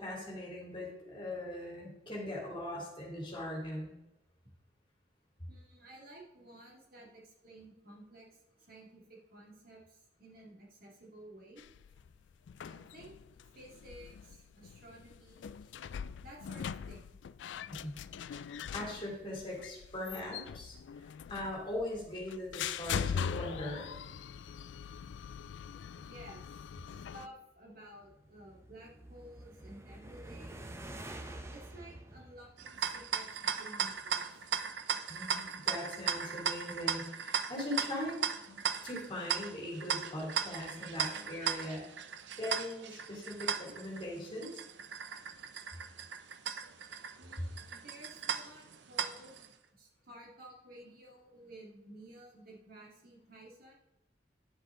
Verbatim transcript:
fascinating, but uh, can get lost in the jargon. Mm, I like ones that explain complex scientific concepts in an accessible way. Think physics, astronomy, that sort of thing. Astrophysics, perhaps. Uh, always gaze at the stars and wonder. Yes, stuff about uh, black holes and nebulae. It's like unlocking secrets of the universe. That sounds amazing. I should try to find a good podcast in that area. Any specific recommendations? There's one called Star Talk Radio with Neil deGrasse Tyson.